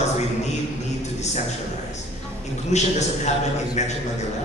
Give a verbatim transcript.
We need, need to decentralize. Inclusion doesn't happen in Metro Manila.